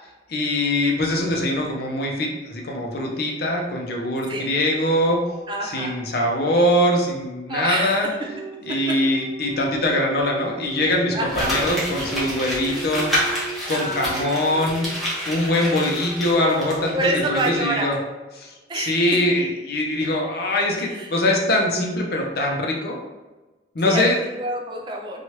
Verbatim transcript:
Y, pues, es un desayuno como muy fit, así como frutita con yogurt Sí. griego, Ajá. sin sabor, sin nada, y y tantita granola, ¿no? Y llegan mis Ajá. compañeros con sus huevitos, con jamón, un buen bolillo, a lo mejor Por tantitos eso no hay frijolitos, y hora. digo sí, y y digo: "Ay, es que", o sea, es tan simple, pero tan rico. No Sí, el sé frijol con jamón.